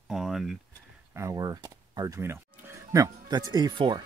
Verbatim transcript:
on our Arduino. Now, that's A four.